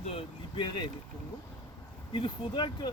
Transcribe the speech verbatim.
de libérer les Congo, il faudra que